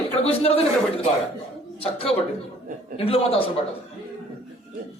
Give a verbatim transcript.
ఇక్కడికి వచ్చిన తర్వాత నిద్ర పట్టింది బాగా, చక్కగా పట్టింది. ఇంట్లో మాత్రం అసలు పట్టదు.